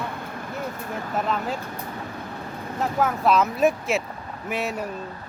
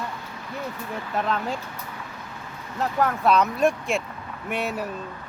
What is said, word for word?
ยี่สิบเอ็ดตารางเมตรหน้ากว้างสามลึกเจ็ดเมตรหนึ่ง